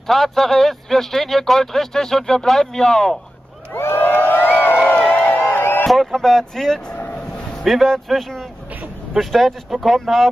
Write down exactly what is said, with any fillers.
Tatsache ist, wir stehen hier goldrichtig und wir bleiben hier auch. Erfolg haben wir erzielt, wie wir inzwischen bestätigt bekommen haben.